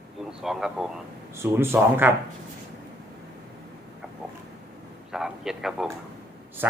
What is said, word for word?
ศูนย์สองครับผมศูนย์สองครับครับผมสามเจ็ดครับผมส